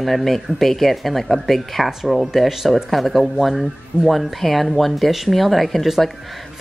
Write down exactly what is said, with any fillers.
I'm gonna make bake it in like a big casserole dish, so it's kind of like a one one pan, one dish meal that I can just like